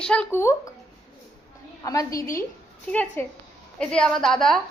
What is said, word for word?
Special cook আমার দিদি, ঠিক আছে? এই যে আমার দাদা